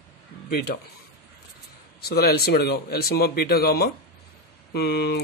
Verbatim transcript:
beta. So the L C M L C M of beta gamma. Mm,